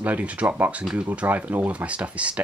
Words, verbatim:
loading to Dropbox and Google Drive, and all of my stuff is